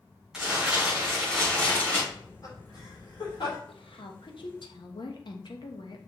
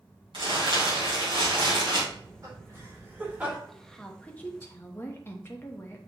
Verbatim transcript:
How could you tell where it entered or where it